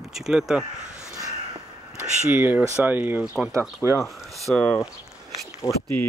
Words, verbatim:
bicicletă și să ai contact cu ea, să o știi